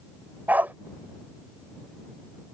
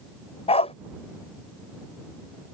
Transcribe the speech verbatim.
(no speech)